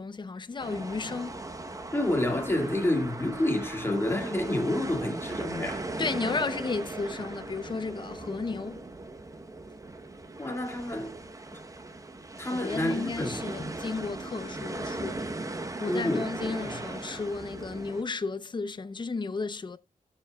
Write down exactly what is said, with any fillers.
东西好像是叫鱼生。对，我了解这个鱼可以吃生的，但是连牛肉都可以吃生的呀。对，牛肉是可以吃生的，比如说这个和牛。哇，那他们，他们那应该是经过特殊的处理。我在东京的时候吃过那个牛舌刺身，就是牛的舌。